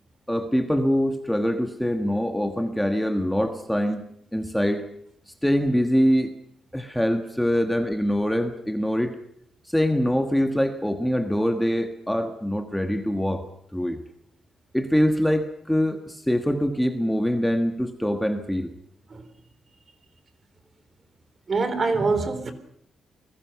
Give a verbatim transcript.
Uh, people who struggle to say no often carry a lot sign inside. Staying busy helps uh, them ignore it, ignore it. Saying no feels like opening a door they are not ready to walk through it. It feels like uh, safer to keep moving than to stop and feel. And I also